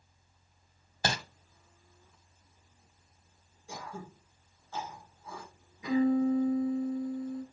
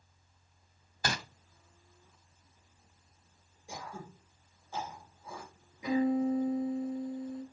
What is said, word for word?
(no speech)